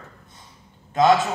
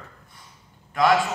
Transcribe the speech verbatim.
Dodge